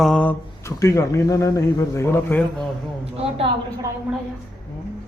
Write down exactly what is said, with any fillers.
ਹਾਂ ਛੁੱਟੀ ਕਰਨੀ ਇਹਨਾਂ ਨੇ, ਨਹੀਂ ਫਿਰ ਦੇਖ ਲਾ ਫਿਰ ਉਹ ਟਾਵਰ ਫੜਾਇਓ ਮੜਾ ਜਾ।